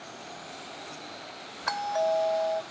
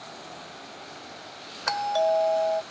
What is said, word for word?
(no speech)